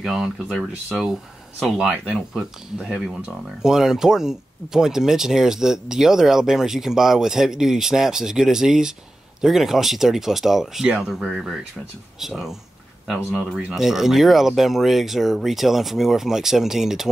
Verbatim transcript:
gone because they were just so so light. They don't put the heavy ones on there. Well, an important point to mention here is that the other Alabamers you can buy with heavy duty snaps as good as these, they're going to cost you thirty plus dollars. Yeah, they're very very expensive. So, so that was another reason I started. And, and your Alabama rigs are retailing from anywhere from like seventeen to twenty.